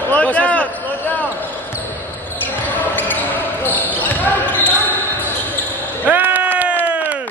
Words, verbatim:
Slow down, slow down.